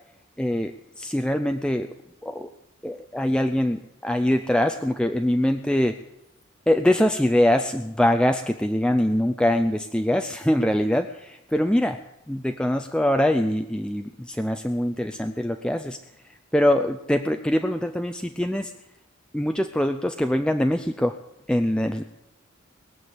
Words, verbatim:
eh, si realmente oh, eh, hay alguien ahí detrás, como que en mi mente, eh, de esas ideas vagas que te llegan y nunca investigas en realidad, pero mira, te conozco ahora y, y se me hace muy interesante lo que haces. Pero te pre- quería preguntar también si tienes muchos productos que vengan de México en el...